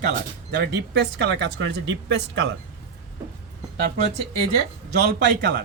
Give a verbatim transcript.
Colour, যারা deep paste colour কাজ করে, ডিপ পেস্ট কালার। তারপর হচ্ছে এই যে জলপাই কালার,